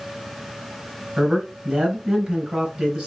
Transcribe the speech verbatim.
Herbert, Neb, and Pencroft did the